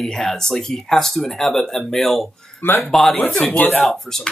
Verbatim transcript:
he has. Like, he has to inhabit a male My, body to get out for some reason.